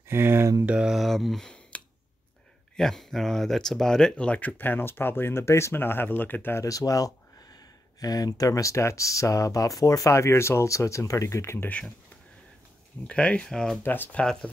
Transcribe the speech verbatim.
And um, yeah, uh, that's about it. Electric panels probably in the basement. I'll have a look at that as well. And thermostat's uh, about four or five years old, so it's in pretty good condition. Okay, uh, best path of